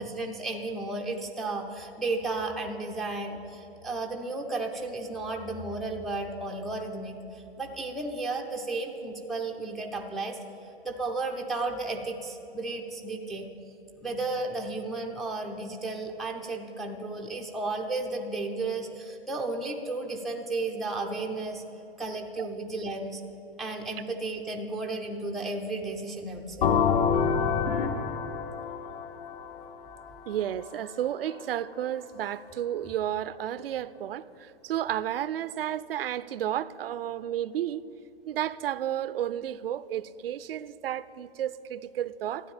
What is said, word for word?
presidents anymore. It's the data and design. Uh, the new corruption is not the moral but algorithmic. But even here, the same principle will get applied. The power without the ethics breeds decay. Whether the human or digital unchecked control is always the dangerous. The only true defense is the awareness, collective vigilance, and empathy then coded into the every decision, I would say. Yes, uh, so it circles back to your earlier point. So, awareness as the antidote, uh, maybe that's our only hope. Education that teaches critical thought